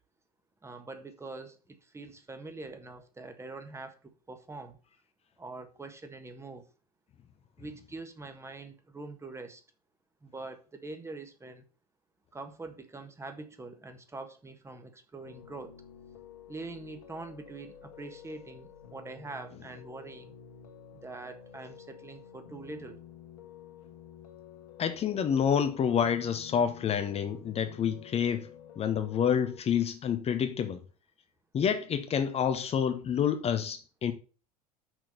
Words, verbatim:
uh, but because it feels familiar enough that I don't have to perform or question any move, which gives my mind room to rest. But the danger is when comfort becomes habitual and stops me from exploring growth, leaving me torn between appreciating what I have and worrying that I'm settling for too little. I think the known provides a soft landing that we crave when the world feels unpredictable. Yet it can also lull us in